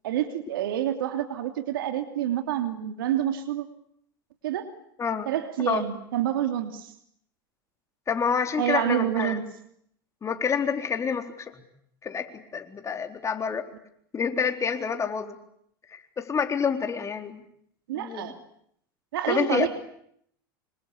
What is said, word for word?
قالت لي هي كانت واحده صاحبتي وكده، قالت لي المطعم براند مشهور كده. اه ثلاث اه ايام كان بابا جونز. طب ما هو عشان ايوه كده احنا عارف بابا ما جونز. ما الكلام ده بيخليني ما اثقش في الاكل بتاع بتاع, بتاع بره. من ثلاث ايام زمانها باظت. بس هم اكيد لهم طريقه يعني. لا لا طب ليهم انت طريقه.